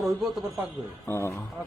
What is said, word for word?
ওইব তো পাকবে।